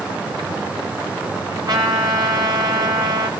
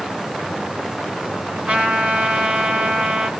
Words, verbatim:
(no speech)